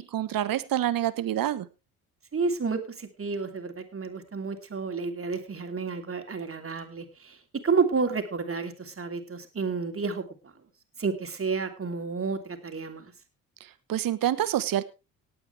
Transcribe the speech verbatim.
y contrarrestan la negatividad. Sí, son muy positivos, de verdad que me gusta mucho la idea de fijarme en algo a- agradable. ¿Y cómo puedo recordar estos hábitos en días ocupados, sin que sea como otra tarea más? Pues intenta asociar